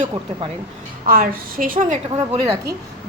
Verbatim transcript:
করতে পারেন। আর সেই সঙ্গে একটা কথা বলে রাখি,